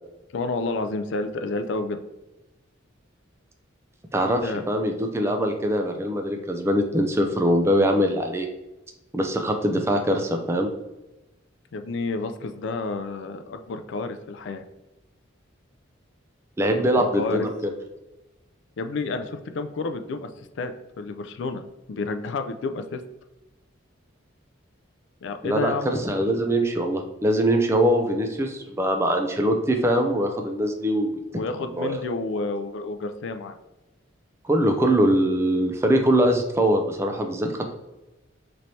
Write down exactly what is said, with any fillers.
وانا والله العظيم زعلت زعلت قوي بجد. ما تعرفش انت فاهم يدوك الامل كده، يبقى ريال مدريد كسبان اتنين صفر ومبابي يعمل اللي عليه، بس خط الدفاع كارثه فاهم. يا ابني فاسكيز ده اكبر كوارث في الحياه. لعيب اكبر بيلعب ضدنا كوارث. بجد. يا ابني انا شفت كام كوره بيديهم اسيستات لبرشلونه، بيرجعها بيديهم اسيست. يعني ايه لا ده يا لا عم؟ كارثه، لازم يمشي والله، لازم يمشي هو وفينيسيوس مع, مع انشيلوتي فاهم، وياخد الناس دي ويتكل على وياخد الله. مندي و- و- وجارسيا معاه. كله كله الفريق كله عايز يتفوق بصراحه، بالذات خط